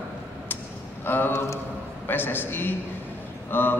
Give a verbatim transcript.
Uh, P S S I uh,